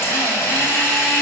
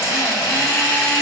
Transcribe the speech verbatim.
(no speech)